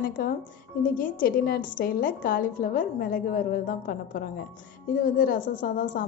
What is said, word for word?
வணக்கம். இன்றைக்கி செட்டிநாடு ஸ்டைலில் காலிஃப்ளவர் மிளகு வறுவல் தான் பண்ண போகிறாங்க. இது வந்து ரசம் சாதம் சாம்பார்